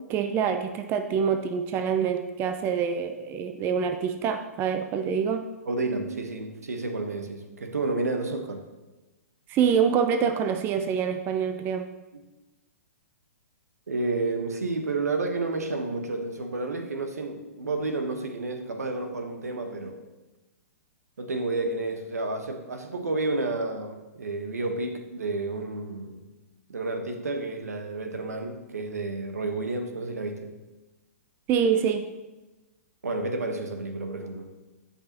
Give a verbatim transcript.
que es la que está esta Timothy Chalamet que hace de, de un artista, ¿sabes cuál te digo? O Dylan, sí, sí, sí, sé cuál me decís. Que estuvo nominada a los Oscar. Sí, un completo desconocido sería en español, creo. Eh, sí, pero la verdad que no me llama mucho la atención. Para hablar es que no sé, Bob Dylan no sé quién es, capaz de conozco algún tema, pero no tengo idea de quién es. O sea, hace, hace poco vi una eh, biopic de un, de un artista que es la de Better Man, que es de Roy Williams, no sé si la viste. Sí, sí. Bueno, ¿qué te pareció esa película, por ejemplo?